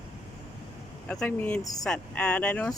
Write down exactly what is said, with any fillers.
แล้วก็มีสัตว์ไดโน